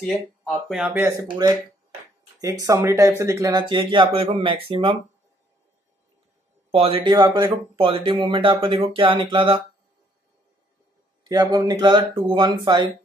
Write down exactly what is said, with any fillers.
चाहिए आपको यहाँ पे ऐसे पूरा एक एक समरी टाइप से लिख लेना चाहिए कि आपको देखो मैक्सिमम पॉजिटिव, आपको देखो पॉजिटिव मूवमेंट आपको देखो क्या निकला था, ठीक है, आपको निकला था टू वन फाइव